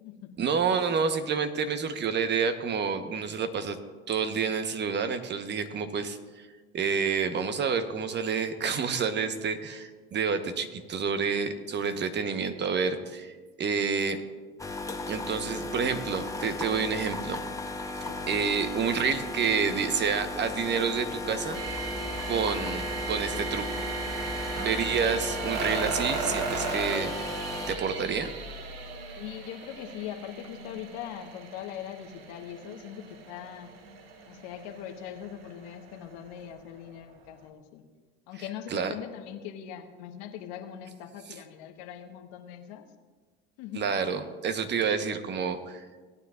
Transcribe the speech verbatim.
No, no, no, simplemente me surgió la idea, como uno se la pasa todo el día en el celular, entonces dije como pues eh, vamos a ver cómo sale, cómo sale este debate chiquito sobre, sobre entretenimiento. A ver, eh, entonces, por ejemplo, te, te doy un ejemplo. Eh, un reel que di- sea haz dineros de tu casa con, con este truco. ¿Verías un reel así? ¿Sientes que te aportaría? Sí, yo creo que sí, aparte justo ahorita con toda la era digital y eso, siento que está, o sea, hay que aprovechar esas oportunidades que nos dan de hacer dinero en casa y así. Aunque no se sorprende Claro, también que diga, imagínate que sea como una estafa piramidal, que ahora hay un montón de esas. claro, eso te iba a decir, como